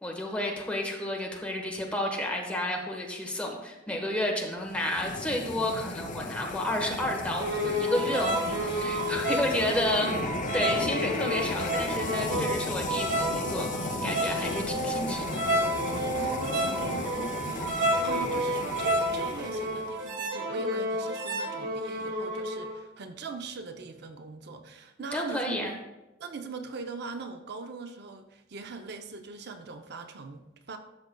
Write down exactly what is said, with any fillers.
我就会推车，就推着这些报纸挨家挨户的去送，每个月只能拿最多，可能我拿过二十二刀一个月哦，我就觉得对薪水特别少，但是呢，确实是我第一份工作，感觉还是挺新奇的。我以为你是说那种毕业以后就是很正式的第一份工作，那真可以。那你这么推的话，那我高中的时候也很类似，就是像你这种发传发